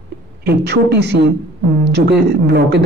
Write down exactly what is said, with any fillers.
एक छोटी सी जो कि ब्लॉक के